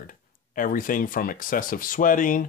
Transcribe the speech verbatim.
Everything from excessive sweating